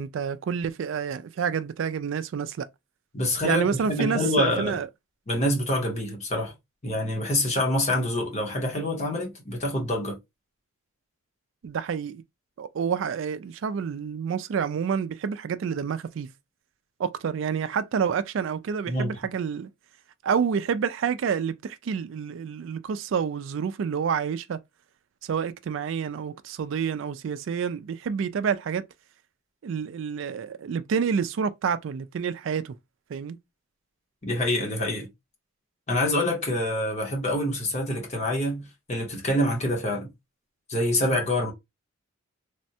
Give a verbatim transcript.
انت كل فئة يعني في حاجات بتعجب ناس وناس لا. بس خلي يعني بالك مثلا الحاجة في ناس الحلوة فينا. الناس بتعجب بيها بصراحة، يعني بحس الشعب المصري عنده ذوق، لو حاجة حلوة اتعملت بتاخد ضجة. ده حقيقي. هو ح- الشعب المصري عموما بيحب الحاجات اللي دمها خفيف اكتر، يعني حتى لو اكشن او كده بيحب ممكن. الحاجة ال... او يحب الحاجة اللي بتحكي ال... ال... ال- القصة والظروف اللي هو عايشها، سواء اجتماعيا او اقتصاديا او سياسيا. بيحب يتابع الحاجات ال- ال- اللي بتنقل الصورة بتاعته، اللي بتنقل حياته. فاهمني؟ دي حقيقة دي حقيقة. أنا عايز أقول لك آه، بحب أوي المسلسلات الاجتماعية اللي بتتكلم عن كده فعلا، زي سابع جار.